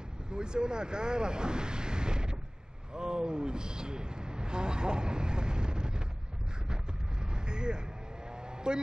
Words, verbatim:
Noise una cara. Oh shit. Yeah.